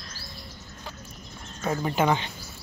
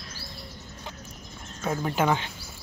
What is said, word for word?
Badminton है।